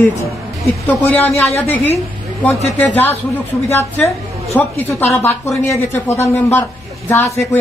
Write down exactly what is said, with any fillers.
TikTok করে আমি আয়া দেখি পঞ্চায়েতে যা সুযোগ সুবিধা আছে সবকিছু তারা ভাগ করে নিয়ে গেছে। প্রধান মেম্বার যা আছে